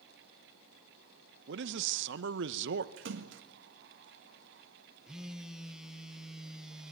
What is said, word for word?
What is a summer resort?